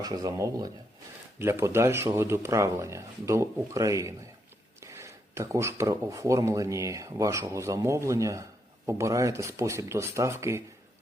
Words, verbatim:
ваше замовлення для подальшого доправлення до України. Також при оформленні вашого замовлення обираєте спосіб доставки